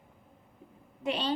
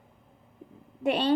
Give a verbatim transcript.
The